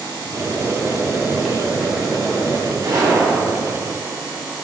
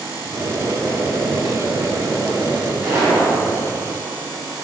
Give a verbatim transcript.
(no speech)